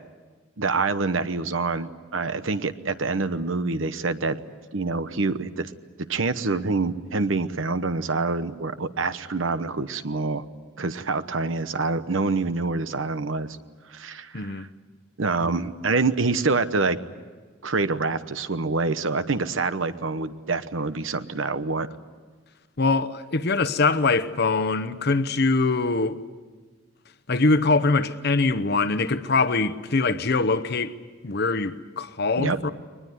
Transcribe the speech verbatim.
the island that he was on, I think at, at the end of the movie, they said that, you know, he the, the chances of him, him being found on this island were astronomically small because of how tiny this island. No one even knew where this island was. Mm-hmm. Um, and then he still had to like create a raft to swim away. So I think a satellite phone would definitely be something that I would want. Well, if you had a satellite phone, couldn't you? Like, you could call pretty much anyone, and they could probably, could they, like, geolocate where you called yep. from?